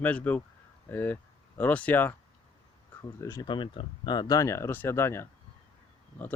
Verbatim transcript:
Mecz był y, Rosja, kurde, już nie pamiętam, a Dania, Rosja-Dania. No to